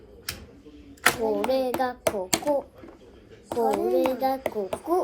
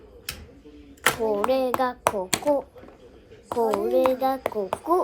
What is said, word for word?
これがここ。これがここ。